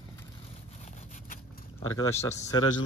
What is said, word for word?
Arkadaşlar seracılık